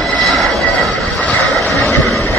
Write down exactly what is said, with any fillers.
(no speech)